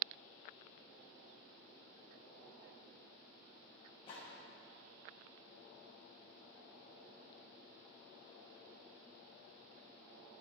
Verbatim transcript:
(no speech)